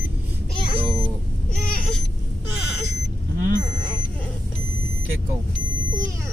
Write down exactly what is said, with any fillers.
So, mm-hmm. Okay, go.